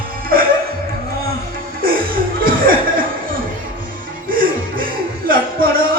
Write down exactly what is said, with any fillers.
लटपट